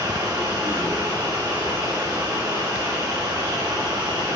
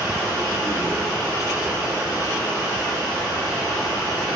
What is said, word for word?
(no speech)